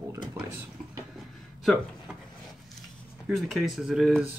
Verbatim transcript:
hold in place. So here's the case as it is.